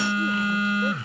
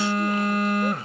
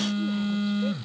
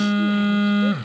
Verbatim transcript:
(no speech)